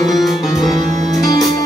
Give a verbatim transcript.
(no speech)